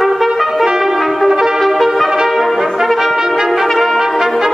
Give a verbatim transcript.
(no speech)